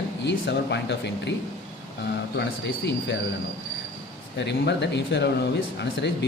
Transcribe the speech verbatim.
is our point of entry uh, to anesthetize the inferior nerve. Remember that inferior nerve is anesthetic